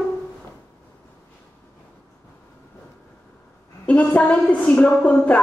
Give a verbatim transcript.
Inizialmente siglo contrario.